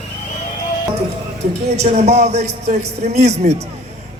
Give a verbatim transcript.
Таке чи немає екстремізму.